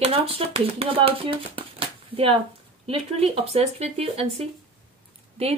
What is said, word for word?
cannot stop thinking about you. They are literally obsessed with you, and see, they